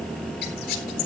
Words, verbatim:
(no speech)